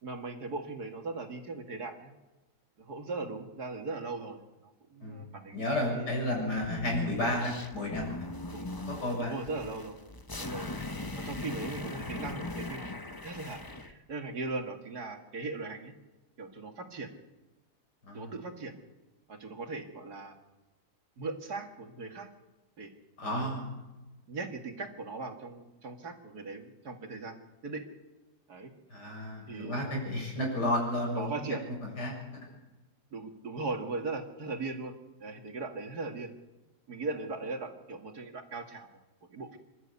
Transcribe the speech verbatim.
Mà mình thấy bộ phim đấy nó rất là đi trước với thời đại nhá. Nó cũng rất là đúng, ra đời rất là lâu rồi, nó cũng Ừm, phản ánh nhớ là đấy là lần mà hai nghìn mười ba á, mười năm có coi qua. Đúng rồi, rất là lâu rồi. Mà trong phim đấy có một tính năng của cái phim rất là rất là ngạc nhiên luôn, đó chính là cái hệ loài hành ấy, kiểu, chúng nó phát triển, À. chúng nó tự phát triển và chúng nó có thể, gọi là, mượn xác của người khác để À. nhét cái tính cách của nó vào trong trong xác của người đấy trong cái thời gian nhất định. Đấy. À, Thì hay quá, thế thì nó clone clone nó luôn phát triển. các nhân vật khác. Đúng, đúng rồi, đúng rồi, rất là rất là điên luôn. Đấy, đến cái đoạn đấy rất là điên. Mình nghĩ là đến đoạn đấy là đoạn, kiểu, một trong những đoạn cao trào của cái bộ phim.